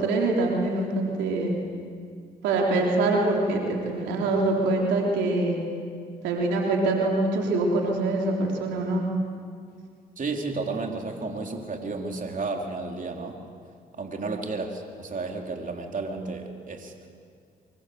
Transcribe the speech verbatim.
tres también es bastante para pensar porque te terminas dando cuenta que termina afectando mucho si vos conoces a esa persona o no. Sí, sí, totalmente. O sea, es como muy subjetivo, muy sesgado al final del día, ¿no? Aunque no lo quieras. O sea, es lo que lamentablemente es.